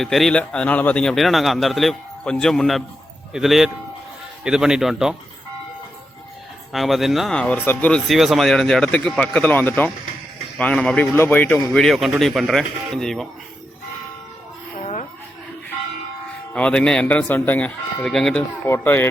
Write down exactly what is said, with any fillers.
தெரியல. அதனால் பார்த்திங்க அப்படின்னா நாங்கள் அந்த இடத்துலேயே கொஞ்சம் முன்ன இதுலேயே இது பண்ணிட்டு வந்துட்டோம். நாங்கள் பார்த்திங்கன்னா ஒரு சத்குரு சீவசமாதி அடைஞ்ச இடத்துக்கு பக்கத்தில் வந்துட்டோம். வாங்க நம்ம அப்படியே உள்ளே போயிட்டு உங்களுக்கு வீடியோ கண்டினியூ பண்ணுறேன். செய்வோம் நான் பார்த்திங்கன்னா என்ட்ரன்ஸ் வந்துட்டேங்க. இதுக்கு அங்கிட்டு ஃபோட்டோ